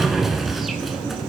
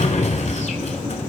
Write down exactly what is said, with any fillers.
(no speech)